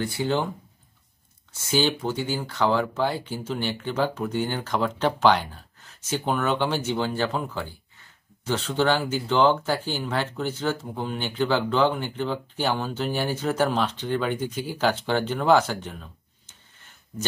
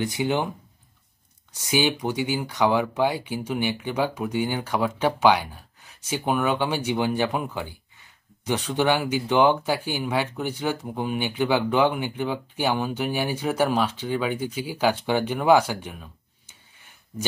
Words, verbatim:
বলেছিল সে প্রতিদিন খাবার পায় কিন্তু নেকড়ে বাঘ প্রতিদিনের খাবারটা পায় না, সে কোনো রকমের জীবনযাপন করে। তো সুতরাং দি ডগ তাকে ইনভাইট করেছিল, নেকড়ে বাঘ ডগ নেকড়ে বাঘকে আমন্ত্রণ জানিয়েছিল তার মাস্টারের বাড়িতে থেকে কাজ করার জন্য বা আসার জন্য।